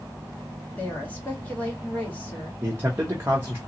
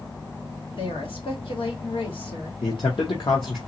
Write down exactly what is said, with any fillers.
They are a speculating race, sir. He attempted to concentrate